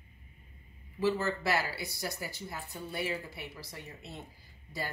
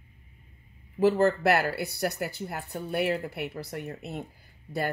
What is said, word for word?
would work better. It's just that you have to layer the paper so your ink does